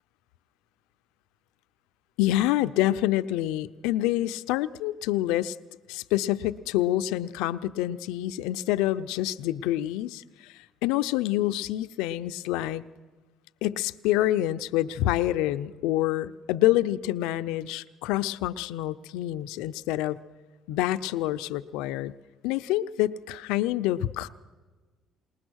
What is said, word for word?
Yeah, definitely. And they starting to list specific tools and competencies instead of just degrees. And also you'll see things like experience with firing or ability to manage cross-functional teams instead of bachelor's required. And I think that kind of